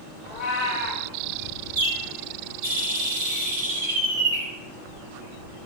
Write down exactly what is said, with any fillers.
(no speech)